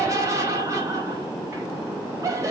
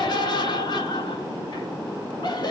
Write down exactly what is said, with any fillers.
(no speech)